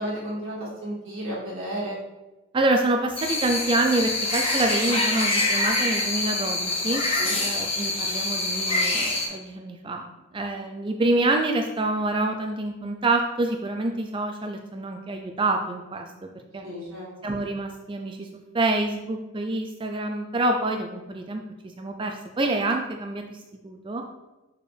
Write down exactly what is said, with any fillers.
Avete continuato a sentire, a vedere? Allora sono passati tanti anni perché calcola che io mi sono diplomata nel duemiladodici, Sì. ehm, quindi parliamo di dodici anni fa. Ehm, i primi anni restavamo eravamo tanto in contatto, sicuramente i social ci hanno anche aiutato in questo, perché Sì, certo. siamo rimasti amici su Facebook, Instagram, però poi dopo un po' di tempo ci siamo perse. Poi lei ha anche cambiato istituto